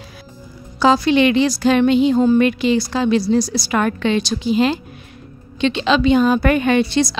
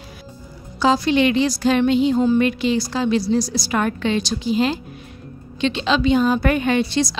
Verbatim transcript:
काफ़ी लेडीज़ घर में ही होममेड केक्स का बिज़नेस स्टार्ट कर चुकी हैं, क्योंकि अब यहाँ पर हर चीज़